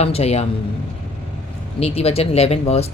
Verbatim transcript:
जयम। नीति वचन eleven verse